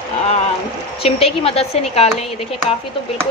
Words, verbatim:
चिमटे की मदद से निकाल लें। ये देखिए काफ़ी तो बिल्कुल